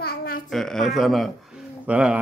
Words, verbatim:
Sana. Sana. Sana.